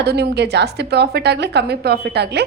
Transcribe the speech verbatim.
ಅದು ನಿಮಗೆ ಜಾಸ್ತಿ ಪ್ರಾಫಿಟ್ ಆಗಲಿ ಕಮ್ಮಿ ಪ್ರಾಫಿಟ್ ಆಗಲಿ